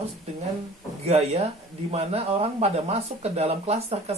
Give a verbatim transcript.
dengan gaya di mana orang pada masuk ke dalam klaster